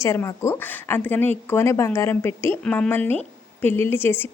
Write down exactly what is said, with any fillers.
ఇచ్చారు మాకు. అందుకని ఎక్కువనే బంగారం పెట్టి మమ్మల్ని పెళ్ళిళ్ళు చేసి